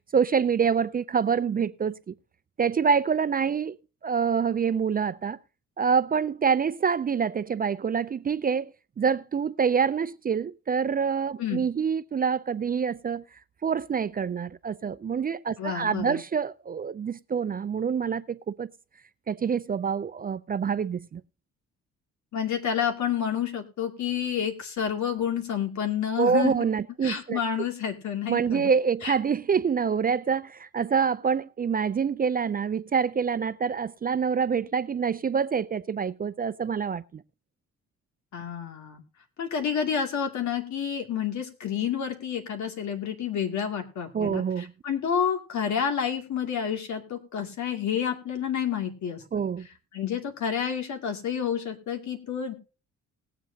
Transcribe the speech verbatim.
Social मीडियावरती खबर भेटतोच की. त्याची बायकोला नाही अ, हवी आहे मुलं आता. अ, पण त्याने साथ दिला त्याच्या बायकोला, की "ठीक आहे, जर तू तयार नसशील, तर अ, हं. मीही तुला कधीही असं फोर्स नाही करणार." असं. म्हणजे असा वाह! बघा. आदर्श अ, दिसतो ना, म्हणून मला ते खूपच त्याचे हे स्वभाव अ, प्रभावित दिसलं. म्हणजे त्याला आपण म्हणू शकतो, की एक सर्व गुण संपन्न हो, हो. नक्कीच, नक्कीच. माणूस आहे तो, नाही म्हणजे का? एखादी नवऱ्याचा असा आपण इमॅजिन केला ना, विचार केला ना, तर असला नवरा भेटला की नशीबच आहे त्याच्या बायकोचं असं मला वाटलं. हां. पण कधी-कधी असं होतं ना, की म्हणजे स्क्रीनवरती एखादा सेलिब्रिटी वेगळा वाटतो हो, आपल्याला, हो. पण तो खऱ्या लाईफमध्ये आयुष्यात तो कसा आहे हे आपल्याला नाही माहिती असतं. हो. म्हणजे तो खऱ्या आयुष्यात असंही होऊ शकतं, की तो